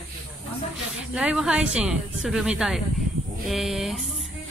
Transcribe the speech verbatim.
ライブ配信するみたいです。